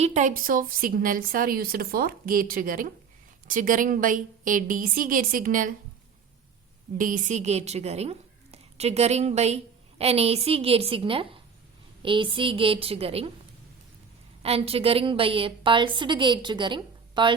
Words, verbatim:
Three types of signals are used for gate triggering. Triggering by a D C gate signal, D C gate triggering. Triggering by an A C gate signal, A C gate triggering. And triggering by a pulsed gate triggering, pulsed